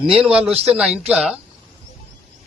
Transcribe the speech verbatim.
నేను వాళ్ళు వస్తే నా ఇంట్లో